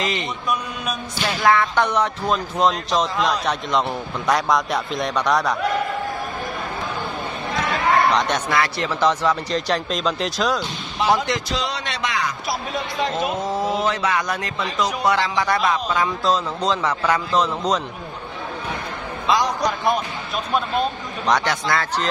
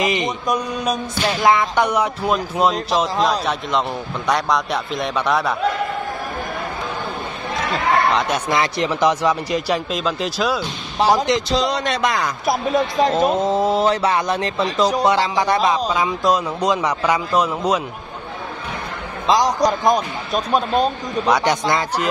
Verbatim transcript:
sẽ là tơ thuần thuần cho nợ chạy cho lòng bàn tay bao tẹo phi lê bà tới bà bà tẹt na chia bàn to ra bên chơi tranh pi bàn tiêu chư bàn tiêu chư này bà ôi bà là này bàn tô pram bà tới bà pram tô nắng buôn bà pram tô nắng buôn bà tẹt na chia